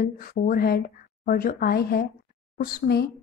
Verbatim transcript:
forehead और जो आई है उसमें